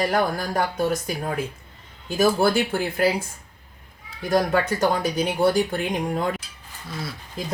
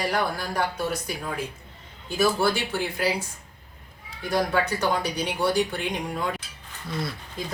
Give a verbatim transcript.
ಎಲ್ಲ ಒಂದೊಂದಾಗಿ ತೋರಿಸ್ತೀನಿ ನೋಡಿ. ಇದು ಗೋಧಿ ಪುರಿ ಫ್ರೆಂಡ್ಸ್. ಇದೊಂದು ಬಟ್ಲು ತೊಗೊಂಡಿದ್ದೀನಿ ಗೋಧಿ ಪುರಿ ನಿಮ್ಗೆ ನೋಡಿ. ಹ್ಞೂ ಇದು